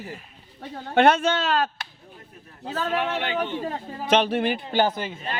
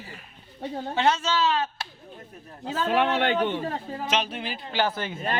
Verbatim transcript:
চল দুই minute class হয়ে গেছে।